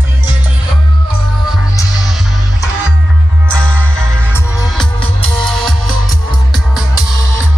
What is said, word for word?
(no speech)